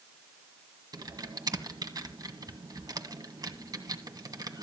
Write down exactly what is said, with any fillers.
(no speech)